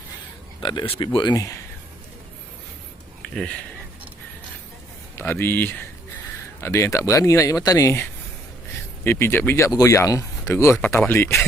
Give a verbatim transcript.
Tak ada speedboat ni. Okay. Tadi ada yang tak berani naik jambatan ni. Dia pijak-pijak bergoyang, terus patah balik.